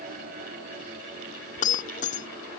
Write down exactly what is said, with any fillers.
(no speech)